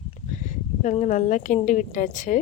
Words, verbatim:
பாருங்க நல்லா கிண்டி விட்டாச்சு.